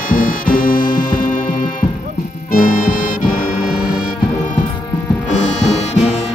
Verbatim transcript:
(no speech)